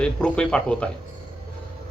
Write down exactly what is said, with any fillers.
प्रूफही पाठवत आहे.